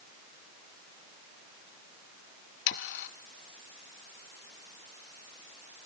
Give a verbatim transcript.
(no speech)